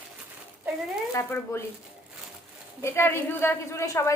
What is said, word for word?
তারপরে বলি। এটা রিভিউ দেওয়ার কিছু নেই, সবাই